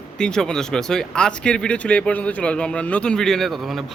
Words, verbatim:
তিনশো পঞ্চাশ করে। সো আজকের ভিডিও ছিল এই পর্যন্ত, চলে আসবো আমরা নতুন ভিডিও নিয়ে, ততক্ষণে